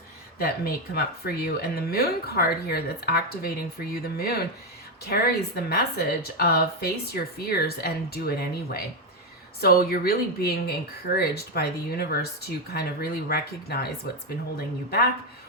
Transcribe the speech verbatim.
that may come up for you. And the moon card here that's activating for you, the moon, carries the message of face your fears and do it anyway. So you're really being encouraged by the universe to kind of really recognize what's been holding you back,